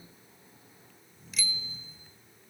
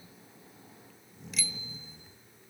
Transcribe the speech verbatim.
(no speech)